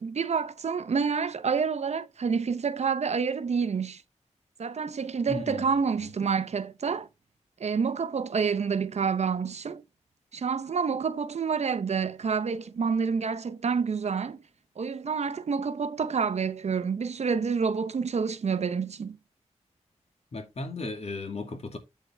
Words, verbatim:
Bir baktım meğer ayar olarak hani filtre kahve ayarı değilmiş. Zaten çekirdek de Hmm. kalmamıştı markette. E, Moka Pot ayarında bir kahve almışım. Şansıma Moka Pot'um var evde. Kahve ekipmanlarım gerçekten güzel. O yüzden artık Moka Pot'ta kahve yapıyorum. Bir süredir robotum çalışmıyor benim için. Bak ben de e, moka pot